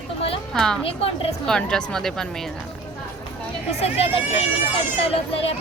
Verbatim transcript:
तुम्हाला हां हे कॉन्ट्रास्ट कॉन्ट्रास्ट मध्ये पण मिळणार. सध्या आता ट्रेंडिंग साडी चालू असणारी